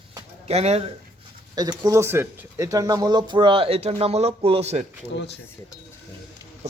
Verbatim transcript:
ক্যানের এই যে কুলো সেট, এটার নাম হলো পুরা এটার নাম হলো কুলো সেট।